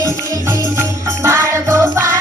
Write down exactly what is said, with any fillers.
(no speech)